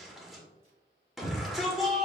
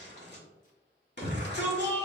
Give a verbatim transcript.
(no speech)